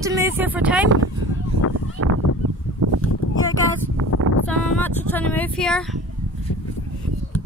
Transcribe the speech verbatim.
To move here for a time. Yeah guys, so I'm actually trying to move here.